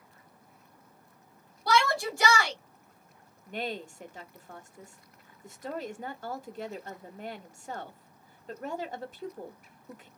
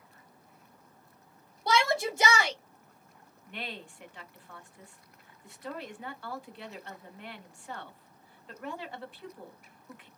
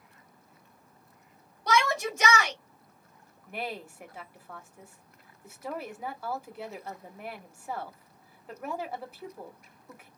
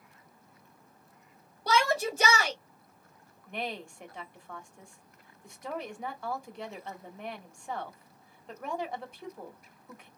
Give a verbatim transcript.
Why would you die? Nay, said Doctor Faustus, the story is not altogether of the man himself, but rather of a pupil who